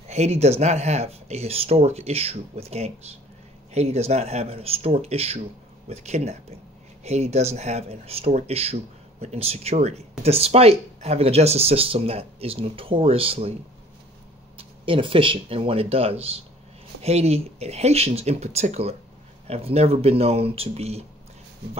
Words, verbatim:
Haiti does not have a historic issue with gangs. Haiti does not have an historic issue with kidnapping. Haiti doesn't have an historic issue with insecurity. Despite having a justice system that is notoriously inefficient in what it does, Haiti, and Haitians in particular, have never been known to be